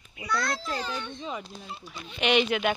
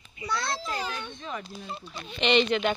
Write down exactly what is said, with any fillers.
এই যে দেখ